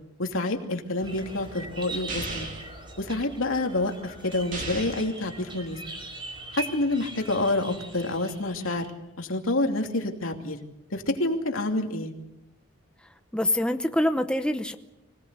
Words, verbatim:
وساعات الكلام بيطلع تلقائي وبسيط، وساعات بقى باوقّف كده ومش بالاقي أي تعبير مناسب. حاسة إن أنا محتاجة أقرا أكتر أو أسمع شعر عشان أطوّر نفسي في التعبير، تفتكري ممكن أعمل إيه؟ بُصّي، هو أنتِ كل ما تقري لش